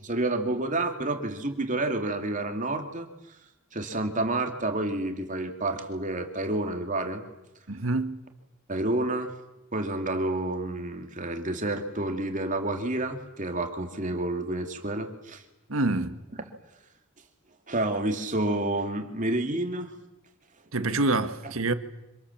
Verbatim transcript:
Sono arrivato a Bogotà, però ho preso subito l'aereo per arrivare a nord, c'è Santa Marta, poi ti fai il parco che è Tairona, mi pare. Mhm. Tairona, poi sono andato, mh, cioè, il deserto lì della Guajira, che va al confine col Venezuela. Mm. Poi abbiamo visto mh, Medellin. Ti è piaciuta? Che io?